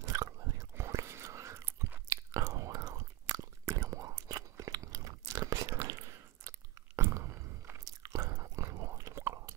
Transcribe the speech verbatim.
Oh well, you know what? Um,